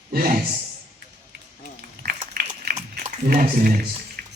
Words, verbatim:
relax relax relax